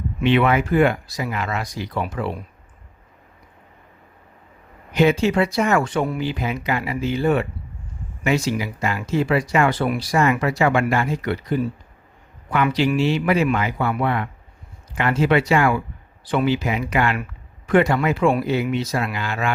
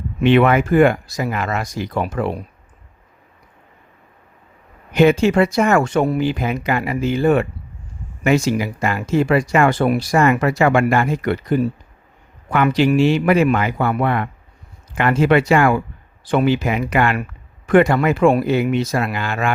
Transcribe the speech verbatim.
มีไว้เพื่อสง่าราศีของพระองค์เหตุที่พระเจ้าทรงมีแผนการอันดีเลิศในสิ่งต่างๆที่พระเจ้าทรงสร้างพระเจ้าบันดาลให้เกิดขึ้นความจริงนี้ไม่ได้หมายความว่าการที่พระเจ้าทรงมีแผนการเพื่อทำให้พระองค์เองมีสง่ารา